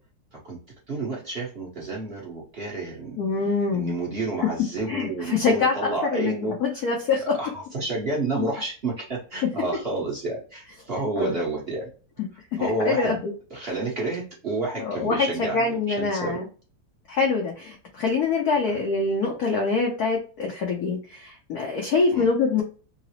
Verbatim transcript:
فكنت طول الوقت شايفه متذمر وكاره إن إن إمم. مديره معذّبه وإن هو فشجّعك أكتر مطلّع إنك ما عينه. تاخدش نفس الخطوة. آه، فشجّعني إن أنا ما أروحش المكان آه خالص يعني، فهو آه. دوّة يعني. فهو حلو واحد أوي. خلّاني كرهت، وواحد آه، كان واحد شجّعني بيشجّعني إن عشان أنا سبب. حلو ده. طب خلّينا نرجع ل للنقطة الأولانية بتاعة الخريجين. م شايف من إمم. وجهة ن